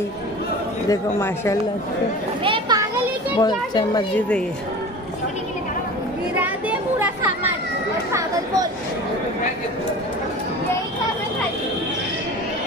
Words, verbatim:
देखो माशाल्लाह से बहुत अच्छा मस्जिद है ये। पूरा सामान और पागल बोल